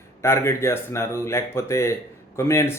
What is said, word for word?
target చేస్తున్నారు, లేకపోతే కొమ్మినేని